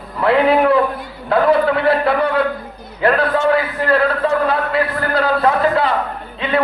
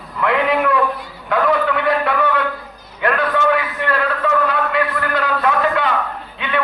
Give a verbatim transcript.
mining ನಲವತ್ತು million turn over ಎರಡು ಸಾವಿರ ಇಸ್ವಿ ಎರಡು ಸಾವಿರದ ನಾಲ್ಕನೇ ಇಸ್ವಿಯಿಂದ ನಾನು ಶಾಸಕ ಇಲ್ಲಿ